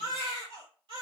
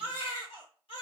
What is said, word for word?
(no speech)